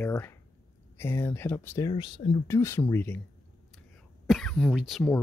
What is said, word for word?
there and head upstairs and do some reading. Read some more.